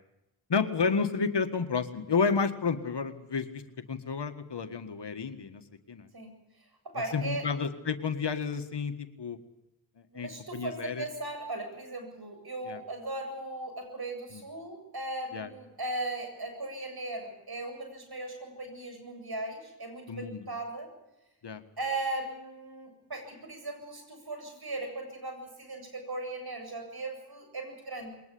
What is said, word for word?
Não, porreiro não sabia que era tão próximo. Eu é mais, pronto, agora vejo visto o que aconteceu agora com aquele avião do Air India e não sei o quê, não é? Sim. Dá Opa, sempre um é bocado de receio quando viajas assim, tipo, em em mas se tu companhias fores a aéreas. pensar, olha, por exemplo, Yeah, eu adoro a Coreia do hum, Sul, yeah, yeah, hum, a a Korean Air é uma das maiores companhias mundiais, é muito do bem mundo. cotada. Yeah, Hum, pá, e por exemplo, se tu fores ver a quantidade de acidentes que a Korean Air já teve, é muito grande.